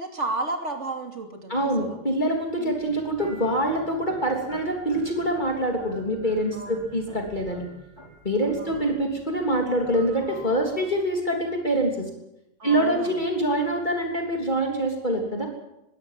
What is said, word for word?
చాలా ప్రభావం అవును. చూపుతుందసలు. పిల్లల ముందు చర్చించకూడదు. వాళ్ళతో కూడా పర్సనల్‌గా పిలిచి కూడా మాట్లాడకూడదు. మీ పేరెంట్స్ ఫీస్ కట్టలేదని. పేరెంట్స్‌తో పిలిపించుకొని మాట్లాడుకోవాలి. ఎందుకంటే ఫస్ట్ నుంచి ఫీస్ కట్టింది పేరెంట్స్. అవును. పిల్లోడొచ్చి నేను జాయిన్ అవుతానంటే మీరు జాయిన్ చేసుకోలేదు కదా!